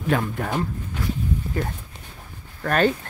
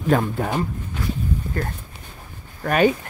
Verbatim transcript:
dum-dum. Here. Right?